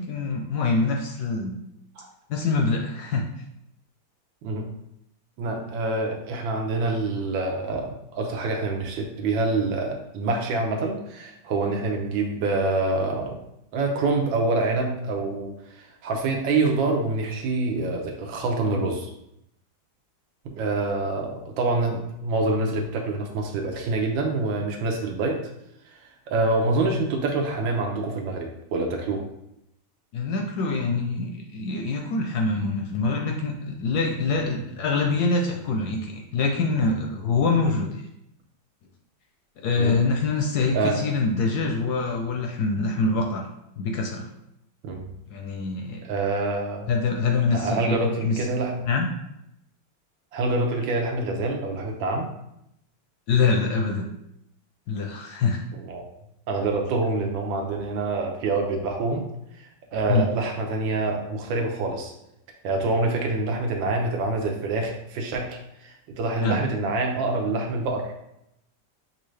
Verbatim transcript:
يمكن المهم نفس ال نفس المبدأ. اهم. لأ، آآ إحنا عندنا ال أكتر حاجة إحنا بنشتري بيها ال المحشي عامةً، هو إن إحنا بنجيب آآ كرنب أو ورق عنب أو حرفيًا أي خضار وبنحشيه زي خلطة من الرز. آآ طبعًا معظم الناس اللي بتاكله هنا في مصر بيبقى تخينة جدًا ومش مناسب للdiet. آآ وما أظنش أنتم بتاكلوا الحمام عندكم في المغرب والّا بتاكلوه؟ ناكله يعني ي يأكل الحمام هنا في المغرب، لكن لا لا الأغلبية لا تأكله، لك لكن هو موجود. آآ إمم. نحن نستهلك آآ كثيرًا الدجاج و واللحم لحم البقر بكثرة، إمم. يعني آآ هذا هذا من هل السبب جربت قبل كده الرئيسي. لح نعم؟ هل جربت قبل كده لحم الغزال أو لحم النعام؟ لا، لا أبدًا، لا. آه. أنا جربتهم لإن هم عندنا هنا في قوي بيذبحوهم. آآ إمم. لحمة تانية مختلفة خالص. يعني طول عمري فاكر إن لحمة النعام هتبقى عاملة زي الفراخ في الشكل، اتضح إن لحمة نعم. النعام أقرب للحم البقر.